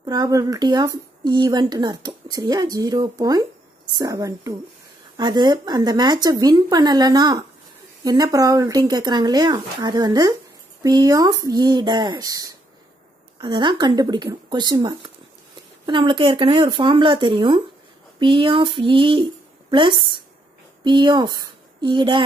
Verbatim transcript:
Probability of ஈவென்ட்னு அர்த்தம். சரியா? Zero point seven two. அது அந்த மேட்சை வின் பண்ணலன்னா என்ன ப்ராபபிலிட்டின்னு கேட்குறாங்க இல்லையா, அது வந்து பி ஆஃப் இ டேஷ். அதை தான் கண்டுபிடிக்கணும், கொஸ்டின் மார்க். இப்போ நம்மளுக்கு ஏற்கனவே ஒரு ஃபார்முலா தெரியும், P of E plus P of E dash